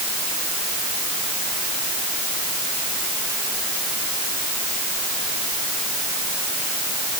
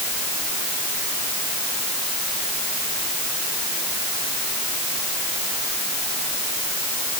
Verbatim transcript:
(no speech)